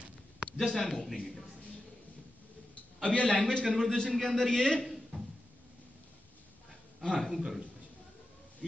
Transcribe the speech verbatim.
Just I am opening it. अब ये language conversation के अंदर ये हाँ करो